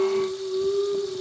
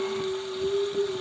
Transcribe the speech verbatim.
(no speech)